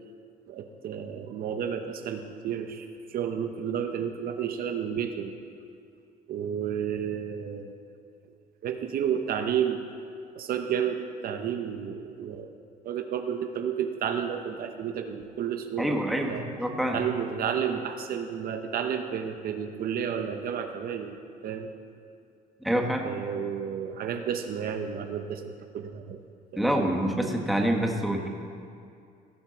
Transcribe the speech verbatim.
بقت المواضيع بقت أسهل بكتير، الشغل ممكن لدرجة إن ممكن الواحد يشتغل من بيته، وحاجات كتير، والتعليم أثّرت جامد في التعليم، لدرجة برضه إن أنت ممكن تتعلم برضه وأنت قاعد في بيتك بكل سهولة، أيوه، أيوه، أيوه فعلًا. تتعلم وتتعلم أحسن ما تتعلم في في الكلية والّا الجامعة كمان، فاهم؟ أيوه فعلًا. آآ وحاجات دسمة يعني، معلومات دسمة بتاخدها. لا ومش بس التعليم بس وال